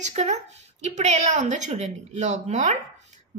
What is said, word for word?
కదా. ఇప్పుడు ఎలా ఉందో చూడండి. Log mod